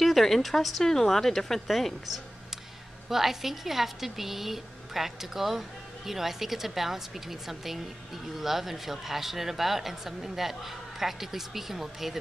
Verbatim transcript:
do. They're interested in a lot of different things. Well, I think you have to be practical. You know, I think it's a balance between something that you love and feel passionate about and something that, practically speaking, will pay the